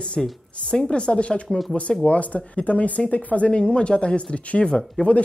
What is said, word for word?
sem precisar deixar de comer o que você gosta e também sem ter que fazer nenhuma dieta restritiva, eu vou deixar